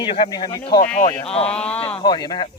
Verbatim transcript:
นี่อยู่ครับนี่ครับมีท่อท่ออยู่ท่อท่อเห็นไหมครับ